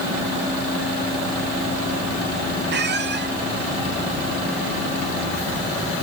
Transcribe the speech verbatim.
(no speech)